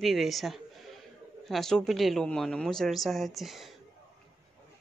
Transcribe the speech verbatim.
viveza. Asubile lo mano, muzer zahati.